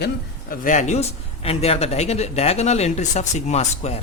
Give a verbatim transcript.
values, and they are the diagonal diagonal entries of sigma square.